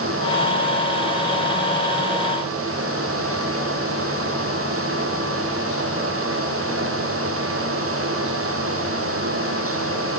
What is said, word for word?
(no speech)